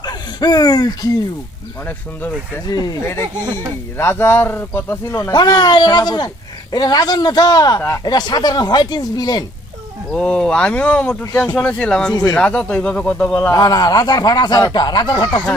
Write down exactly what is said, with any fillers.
কি অনেক সুন্দর হয়েছে। এটা কি রাজার কথা ছিল না? এটা রাজার না তো, এটা সাধারণ হোয়াইট ইঞ্চ ভিলেন। ও আমিও একটু টেনশনে ছিলাম, আমি রাজা তো এইভাবে কথা বলা। না না রাজার ভাড়া আছে একটা, রাজার ভাড়া